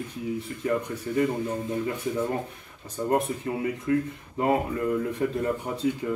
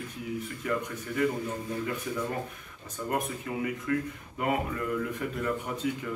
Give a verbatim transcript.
qui, ce qui a précédé, donc dans, dans le verset d'avant, à savoir ceux qui ont mécru dans le, le fait de la pratique